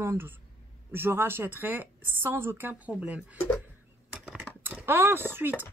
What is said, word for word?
douze. Je rachèterai sans aucun problème. Ensuite,